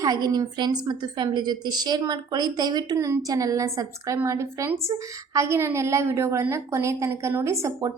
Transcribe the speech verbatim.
ಹಾಗೆ ನಿಮ್ಮ ಫ್ರೆಂಡ್ಸ್ ಮತ್ತು ಫ್ಯಾಮಿಲಿ ಜೊತೆ ಶೇರ್ ಮಾಡ್ಕೊಳ್ಳಿ. ದಯವಿಟ್ಟು ನನ್ನ ಚಾನೆಲ್ನ ಸಬ್ಸ್ಕ್ರೈಬ್ ಮಾಡಿ ಫ್ರೆಂಡ್ಸ್. ಹಾಗೆ ನನ್ನ ಎಲ್ಲ ವಿಡಿಯೋಗಳನ್ನು ಕೊನೆ ತನಕ ನೋಡಿ ಸಪೋರ್ಟ್